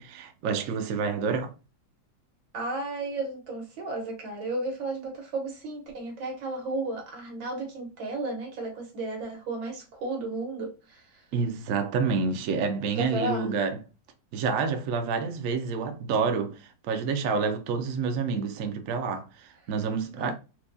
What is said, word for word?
Eu acho que você vai adorar. Ai, eu tô ansiosa, cara. Eu ouvi falar de Botafogo, sim. Tem até aquela rua Arnaldo Quintela, né? Que ela é considerada a rua mais cool do mundo. Exatamente, é bem Já foi ali o lá? lugar. Já, já fui lá várias vezes, eu adoro. Pode deixar, eu levo todos os meus amigos sempre pra lá. Nós vamos. Ah,